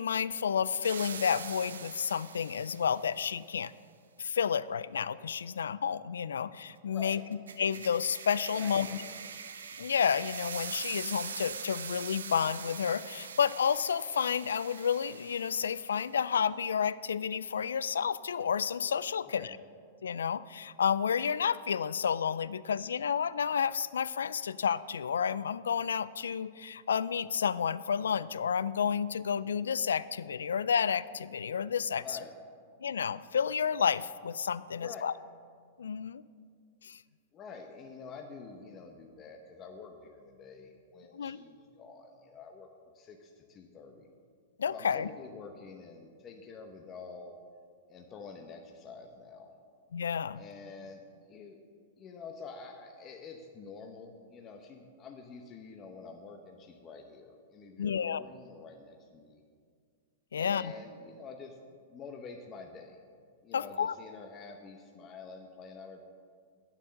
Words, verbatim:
mindful of filling that void with something as well that she can't fill it right now because she's not home, you know. Right. Maybe save those special moments, yeah, you know, when she is home to, to really bond with her. But also find, I would really, you know, say find a hobby or activity for yourself too, or some social Right. connect, you know, um, where you're not feeling so lonely because, you know what, now I have s- my friends to talk to, or I'm, I'm going out to uh, meet someone for lunch, or I'm going to go do this activity or that activity or this exercise, Right. you know, fill your life with something as Right. well. Hmm. Right. And you know, I do, you know, do that because I work during the day when Hmm. she's gone. You know, I work from six to two thirty. So I'm Okay. typically working and taking care of the dog and throwing in exercise now. Yeah. And you you know, so I, I it- it's normal. You know, she's I'm just used to, you know, when I'm working, she's right here in either in the Yeah. room or right next to me. Yeah. And, you know, it just motivates my day. You Of know, just course. seeing her happy, smiling, playing out her